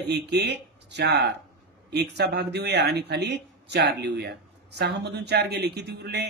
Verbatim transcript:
एके चार, एकचा भाग देऊया आणि खाली चार लिहूया. सहा मधून चार गेले किती उरले